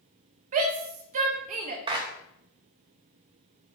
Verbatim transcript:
(no speech)